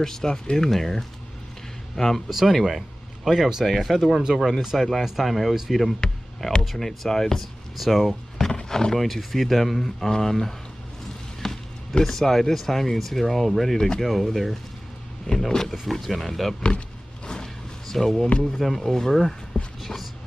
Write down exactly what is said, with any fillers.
stuff in there. Um, so anyway, like I was saying, I fed the worms over on this side last time. I always feed them, I alternate sides. So I'm going to feed them on this side this time. You can see they're all ready to go. They're, you know where the food's gonna end up. So we'll move them over. Jeez.